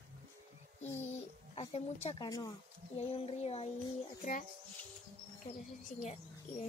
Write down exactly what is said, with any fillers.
y hace mucha canoa y hay un río ahí atrás que no sé si sigue.